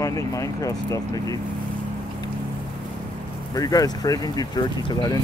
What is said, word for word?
Finding Minecraft stuff, Mickey. Are you guys craving beef jerky? Because I didn't